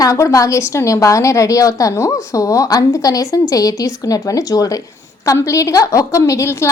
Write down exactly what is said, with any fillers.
నాకు కూడా బాగా ఇష్టం, నేను బాగానే రెడీ అవుతాను. సో అందుకనేసి తీసుకున్నటువంటి జ్యువెలరీ కంప్లీట్గా ఒక మిడిల్ క్లాస్